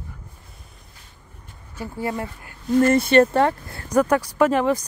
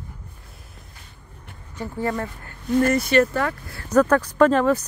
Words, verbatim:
Dziękujemy Nysie, tak? Za tak wspaniałe